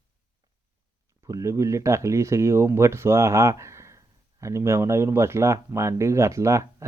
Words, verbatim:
फुलं बिल्ले टाकली सगळी. ओम भट स्वाहा आणि मेहुणा येऊन बसला, मांडी घातला.